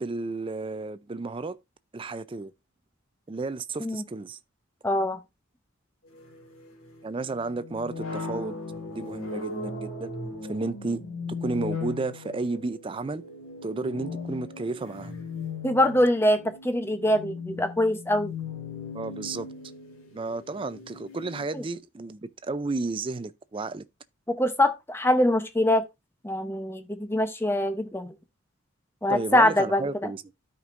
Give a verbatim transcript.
بال بالمهارات الحياتيه اللي هي السوفت مم. سكيلز. اه يعني مثلا عندك مهاره التفاوض، دي مهمه جدا جدا في ان انت تكوني موجوده في اي بيئه عمل، تقدري ان انت تكوني متكيفه معاها. في برضو التفكير الإيجابي بيبقى كويس قوي. اه بالظبط. ما طبعا ت- كل الحاجات دي بتقوي ذهنك وعقلك. وكورسات حل المشكلات، يعني دي دي ماشية جدا طيب هقول لك وهتساعدك على بعد حاجه كده. كويسه،